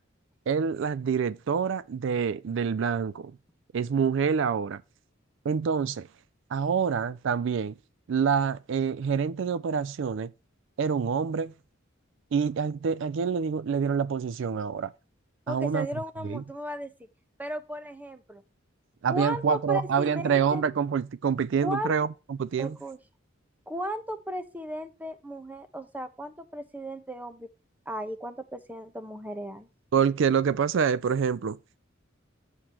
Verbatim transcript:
Es la directora de, del Blanco. Es mujer ahora. Entonces, ahora también la eh, gerente de operaciones era un hombre. ¿Y a, te- a quién le, digo, le dieron la posición ahora? A Porque se una dieron una, mu- mujer. tú me vas a decir, pero por ejemplo, Habían ¿cuántos cuatro, habrían tres presidentes, hombres compiti- compitiendo, tres cuán- hombres compitiendo. escucha, cuántos presidentes mujer, o sea, cuántos presidentes hombres hay y cuántos presidentes mujeres hay? Porque lo que pasa es, por ejemplo,